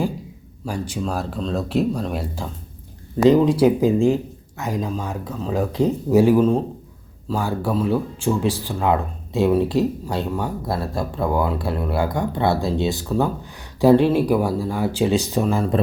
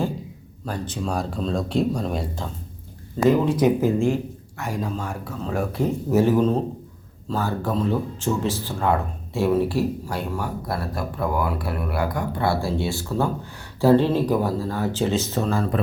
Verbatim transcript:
మంచి మార్గంలోకి మనం వెళ్తాం. దేవుడు చెప్పింది ఆయన మార్గంలోకి వెలుగును మార్గములు చూపిస్తున్నాడు. దేవునికి మహిమ ఘనత ప్రభావం కలుగుగాక. ప్రార్థన చేసుకుందాం. తండ్రి నీకు వందనాలు చెల్లిస్తున్నాను.